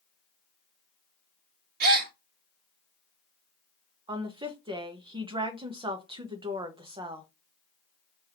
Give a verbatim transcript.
On the fifth day he dragged himself to the door of the cell.